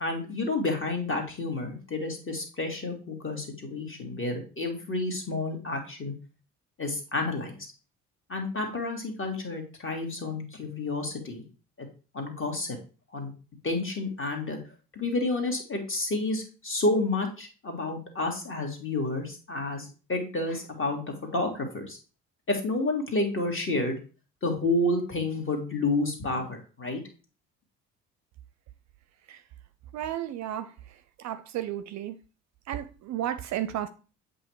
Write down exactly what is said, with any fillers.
And you know, behind that humor, there is this pressure cooker situation where every small action is analyzed. And paparazzi culture thrives on curiosity, it- on gossip, on attention, and uh, to be very honest, it says so much about us as viewers as it does about the photographers. If no one clicked or shared, the whole thing would lose power, right? Well, yeah, absolutely. And what's interesting?